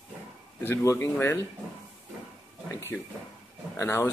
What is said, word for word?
Is it working well? Thank you. And how is